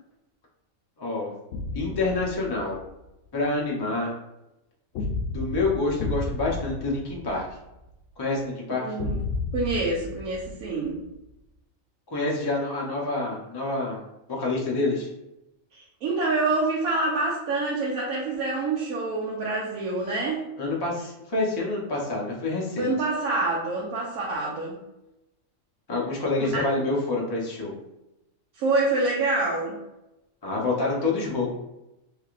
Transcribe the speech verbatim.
Ó, internacional. Pra animar, do meu gosto, eu gosto bastante de Linkin Park. Conhece Linkin Park? Hum, conheço, conheço sim. Conhece já a no- a nova, nova vocalista deles? Então, eu ouvi falar bastante, eles até fizeram um show no Brasil, né? Ano pass... Foi esse ano, ano passado, né? Foi Foi ano recente. passado, ano passado. Alguns colegas de Ma- trabalho meu foram pra esse show. Foi, foi legal. Ah, voltaram todos roucos.